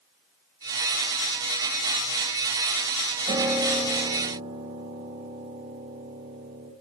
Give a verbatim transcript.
(no speech)